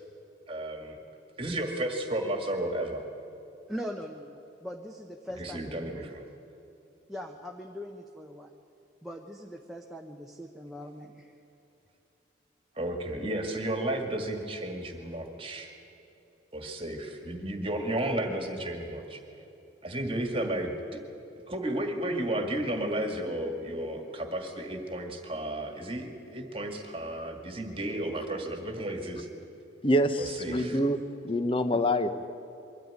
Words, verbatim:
Um, is this your first Scrum Master role ever? No, no, no. But this is the first time. You've done it before? Yeah, I've been doing it for a while. But this is the first time in the safe environment. Okay, yeah, so your life doesn't change much for safe. You, you, your, your own life doesn't change much. I think the only time I... Kobe, where, where you are, do you normalize your, your capacity eight points per... Is it eight points per... Is it day or per person? I forgot what it is. Yes, we do. We normalize.